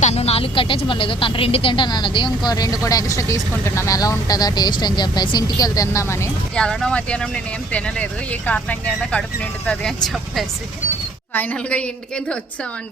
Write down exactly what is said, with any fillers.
తను నాలుగు కట్టించమలేదు, తను రెండు తింటాను అన్నది. ఇంకో రెండు కూడా ఎక్స్ట్రా తీసుకుంటున్నాం ఎలా ఉంటుందా టేస్ట్ అని చెప్పేసి ఇంటికి వెళ్ళి తిందామని. ఎలానో మధ్యాహ్నం నేను ఏం తినలేదు, ఈ కారణంగా కడుపు నిండుతుంది అని చెప్పేసి ఫైనల్గా ఇంటికి అయితే వచ్చామండి.